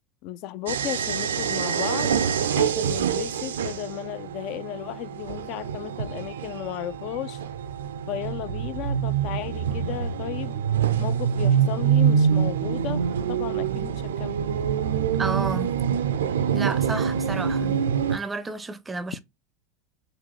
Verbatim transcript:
مصاحباكِ عشان نخرج مع بعض، عشان ننبسط بدل ما أنا زهقانة لوحدي وأنتِ عارفة مثلًا أماكن أنا ما أعرفهاش، فيالّا بينا، طب تعالي كده، طيب موقف يحصل لي مش موجودة، طبعًا أكيد مش هاكمّل. آه، لأ صح بصراحة، أنا برضه باشوف كده، باشوف